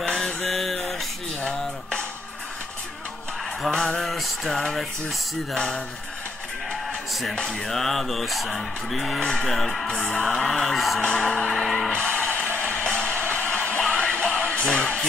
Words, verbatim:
Puede oscilar para estar la felicidad, sentiado sangre del pedazo.